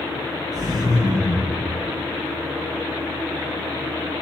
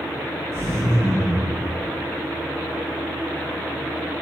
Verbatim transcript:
(no speech)